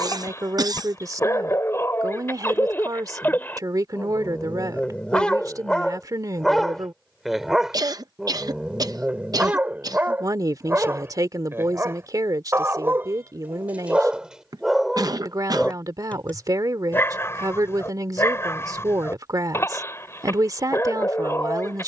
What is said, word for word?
to make a road through the snow. Going ahead with Carson to reconnoiter the road, they reached in the afternoon the river. One evening, she had taken the boys in a carriage to see a big illumination. The ground round about was very rich, covered with an exuberant sward of grass, and we sat down for a while in the